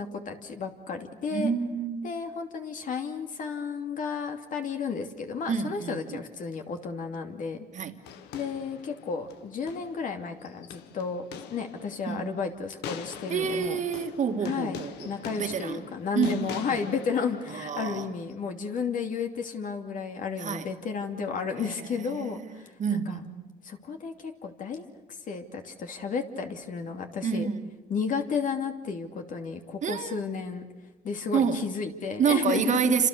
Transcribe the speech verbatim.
の子たちばっかりで、うん、で本当に社員さんがふたりいるんですけど、まあ、その人たちは普通に大人なんで、うんはい、で結構じゅうねんぐらい前からずっとね、私はアルバイトをそこでしてるので、はい、仲良しというか何でも、うん、はい、ベテランある意味もう自分で言えてしまうぐらいある意味ベテランではあるんですけど、はい、なんかそこで結構大学生たちと喋ったりするのが私、うん、苦手だなっていうことにここ数年ですごい気づいて、うん、なんか意外です